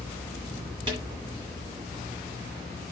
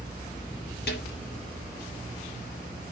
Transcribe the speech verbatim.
(no speech)